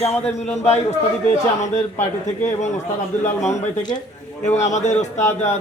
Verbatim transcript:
আমাদের মিলন ভাই ওস্তাদি পেয়েছে আমাদের পার্টি থেকে এবং ওস্তাদ আব্দুল্লাহ মামুন ভাই থেকে এবং আমাদের ওস্তাদ